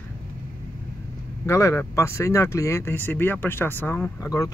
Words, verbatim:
Galera, passei na cliente, recebi a prestação, agora eu tô